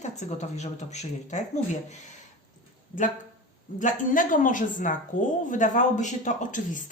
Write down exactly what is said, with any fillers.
tacy gotowi, żeby to przyjąć. Tak jak mówię, dla, dla innego może znaku wydawałoby się to oczywiste.